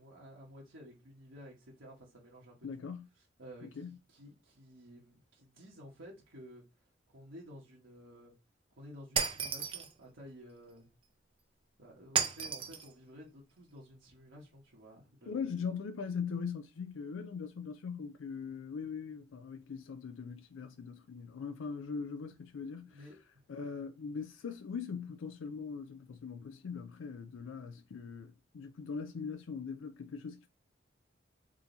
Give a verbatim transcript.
à, à moitié avec l'univers, et cetera. Enfin, ça mélange un peu D'accord. tout. Euh, okay. qui, qui, qui, qui disent en fait que qu'on est dans une euh, qu'on est dans une simulation à taille. Euh, bah, en fait, on vivrait tous dans une simulation, tu vois. De... Ouais, j'ai déjà entendu parler de cette théorie scientifique. Euh, ouais, non, bien sûr, bien sûr. Donc, euh, oui, oui, oui. Enfin, avec les histoires de, de multivers et d'autres univers. Enfin, je, je vois ce que tu veux dire. Mais... Euh, mais ça, oui, c'est potentiellement, c'est potentiellement possible. Après, de là à ce que, du coup, dans la simulation, on développe quelque chose qui